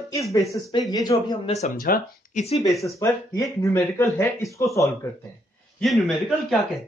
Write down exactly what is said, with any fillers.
इस बेसिस पे ये जो अभी हमने समझा, इसी बेसिस पर ये एक न्यूमेरिकल है, इसको सॉल्व करते हैं। ये न्यूमेरिकल क्या कहते हैं?